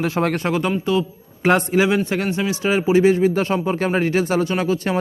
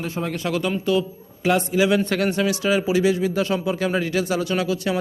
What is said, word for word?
সবাইকে স্বাগতম। তো ক্লাস ইলেভেন সেকেন্ড সেমিস্টারের পরিবেশ বিদ্যা সম্পর্কে আমরা ডিটেলস আলোচনা করছি।